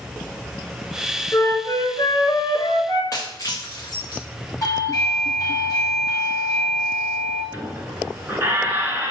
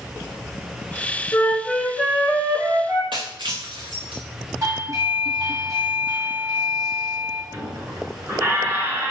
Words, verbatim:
(no speech)